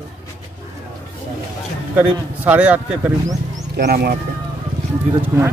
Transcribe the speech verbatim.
करीब साढ़े आठ के करीब में। क्या नाम है आपका? धीरज कुमार।